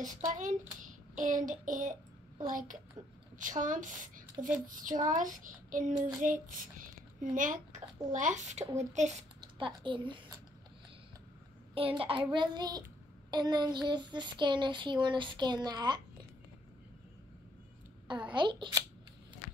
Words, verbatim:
this button, and it like chomps with its jaws and moves its neck left with this button. And I really, and then here's the scanner if you want to scan that. All right.